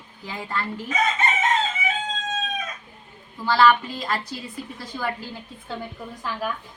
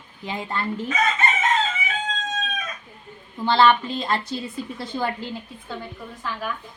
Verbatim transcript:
ही आहेत अंडी. तुम्हाला आपली आजची रेसिपी कशी वाटली नक्कीच कमेंट करून सांगा.